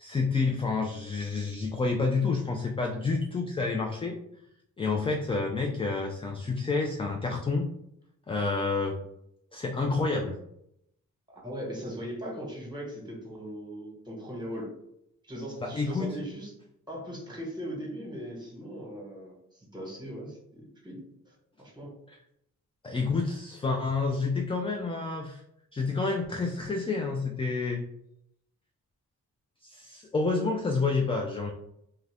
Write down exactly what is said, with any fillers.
C'était enfin, j j'y croyais pas du tout. Je pensais pas du tout que ça allait marcher et en fait, heu, mec, heu, c'est un succès, c'est un carton, heu, c'est incroyable. Bah, écoute écoute, enfin, j'étais quand même, heu, j'étais quand même très stressé, hein. C'était c heureusement que ça se voyait pas, j'ai envie